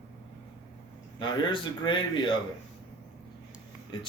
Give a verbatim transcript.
Now here's the gravy of it. It